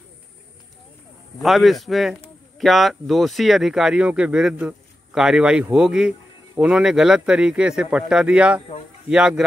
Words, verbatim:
अब इसमें क्या दोषी अधिकारियों के विरुद्ध कार्रवाई होगी, उन्होंने गलत तरीके से पट्टा दिया या